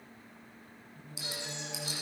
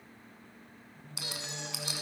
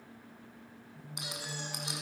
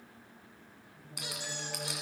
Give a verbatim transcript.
(no speech)